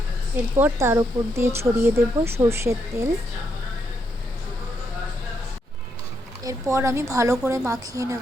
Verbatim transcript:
এরপর তার উপর দিয়ে ছড়িয়ে দেব সরষের তেল। এরপর আমি ভালো করে মাখিয়ে নেব।